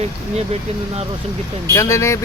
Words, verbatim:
niya Bertin na naroon sa gitan.